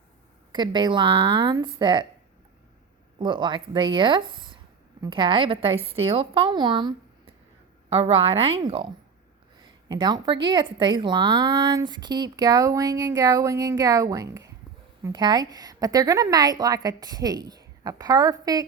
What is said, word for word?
Could be lines that look like this, okay, but they still form a right angle. And don't forget that these lines keep going and going and going, okay? But they're going to make like a T, a perfect